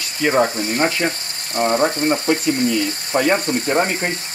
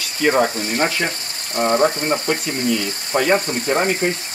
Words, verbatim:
раковины, иначе раковина потемнеет. Фаянсом и керамикой